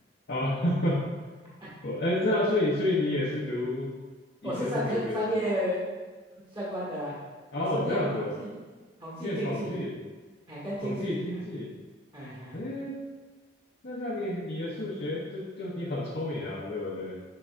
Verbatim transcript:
好，我哎，这样，所以所以你也是读以我是前是读的，商业商业相关的啊，我是哦，这念样子哦，统计，统计念经济，统计，哎，跟经统计济，经济，哎哎，哎，那那你你的数学就就你很聪明啊，对不对？